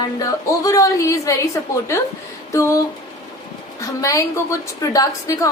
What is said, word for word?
And overall he is very supportive. तो मैं इनको कुछ प्रोडक्ट्स दिखाऊंगी